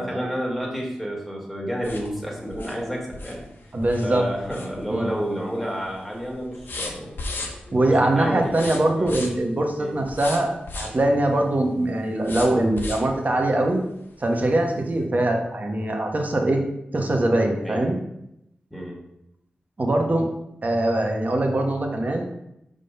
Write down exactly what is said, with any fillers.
مثلا انا دلوقتي في في جانب المستثمر انا عايز اكسب يعني بالظبط، اللي هو لو العموله عاليه انا مش. وعلى الناحيه الثانيه برضو البورصه ذات نفسها هتلاقي ان هي برضو يعني لو العموله بتاعتها عاليه قوي فمش هيجي ناس كتير، فهي يعني هتخسر ايه؟ تخسر زباين، فاهم؟ وبرضو آه يعني اقول لك برضو نقطه كمان،